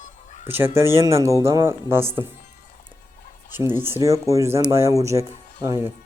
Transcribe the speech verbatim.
Bıçakları yeniden doldu ama bastım. Şimdi iksiri yok, o yüzden bayağı vuracak. Aynen.